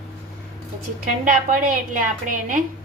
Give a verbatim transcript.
પછી ઠંડા પડે એટલે આપણે એને